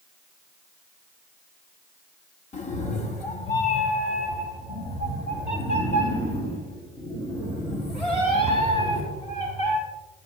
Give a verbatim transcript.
(no speech)